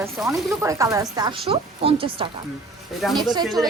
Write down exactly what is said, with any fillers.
আছে, অনেকগুলো করে কালার আছে। আটশো পঞ্চাশ টাকা। নেক্সট চলে